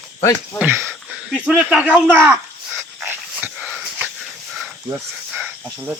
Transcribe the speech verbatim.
এই পিছনে তাকাও না। আসলে